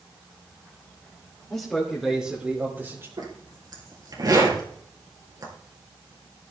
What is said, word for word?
I spoke evasively of the situation.